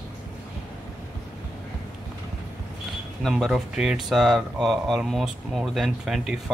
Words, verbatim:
Number of trades are uh, almost more than twenty-five.